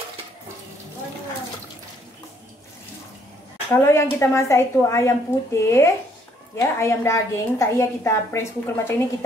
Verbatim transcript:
Kalau yang kita masak itu ayam putih, ya ayam daging, tak iya kita press cooker macam ini, kita